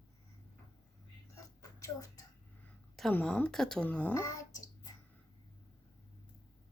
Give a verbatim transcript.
Çok. Tamam, kat onu.